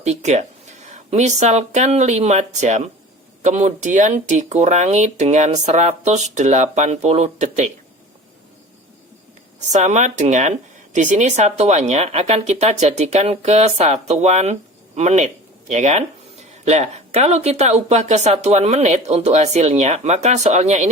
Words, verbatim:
tiga. Misalkan lima jam, kemudian dikurangi dengan seratus delapan puluh detik. Sama dengan, di sini satuannya akan kita jadikan ke satuan menit, ya kan? Nah, kalau kita ubah ke satuan menit untuk hasilnya, maka soalnya ini